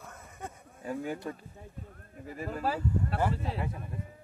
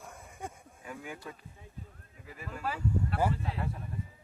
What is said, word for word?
আমি একটু